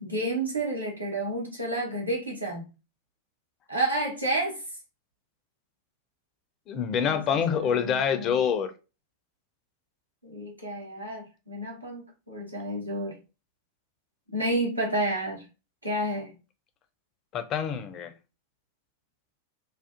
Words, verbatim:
Game से related है, ऊंट चला गधे की चाल। अ, अ, चेस। बिना पंख उड़ जाए जोर। ये क्या है यार, बिना पंख उड़ जाए जोर। नहीं पता यार, क्या है। पतंग।